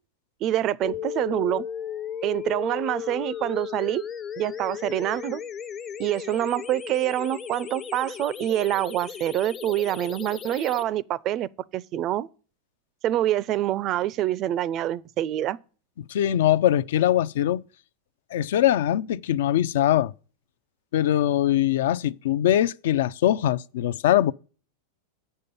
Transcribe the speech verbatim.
y de repente se nubló. Entré a un almacén y cuando salí ya estaba serenando. Y eso nada más fue que diera unos cuantos pasos y el aguacero de tu vida. Menos mal no llevaba ni papeles, porque si no, se me hubiesen mojado y se hubiesen dañado enseguida. Sí, no, pero es que el aguacero, eso era antes que no avisaba. Pero ya, si tú ves que las hojas de los árboles